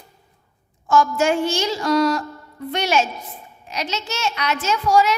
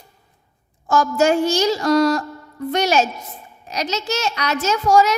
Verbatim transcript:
of the hill village એટલે કે આ જે ફોરેસ્ટ